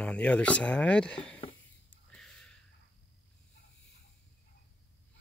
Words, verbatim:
On the other side.